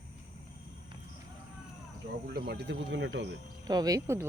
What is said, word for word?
জবা ফুলটা মাটিতে পুঁতবেন না টবে? টবেই পুঁতব।